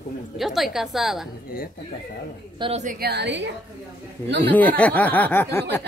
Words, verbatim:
Yo estoy casada. Ella está casada. Pero si quedaría. No me van a porque no soy casada.